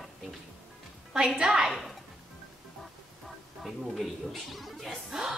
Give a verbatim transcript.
Thank you. Like, die. Maybe we'll get a Yoshi. Yes.